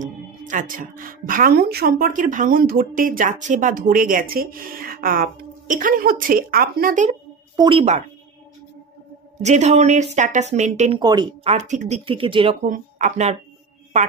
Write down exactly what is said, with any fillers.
আচ্ছা, ভাঙন সম্পর্কের ভাঙন ধরতে যাচ্ছে বা ধরে গেছে। এখানে হচ্ছে আপনাদের পরিবার যে ধরনের স্ট্যাটাস মেনটেন করে, আর্থিক দিক থেকে যেরকম আপনার